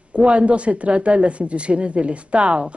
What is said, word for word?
cuando se trata de las instituciones del Estado.